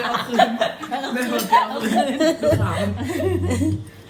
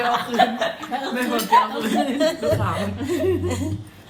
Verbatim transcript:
เอาคืนไม่หมดเอาคืน